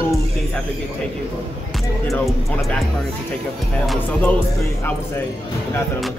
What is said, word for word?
Things have to get taken, you know, on a back burner to take care of the family. So those three, I would say, the guys that are looking.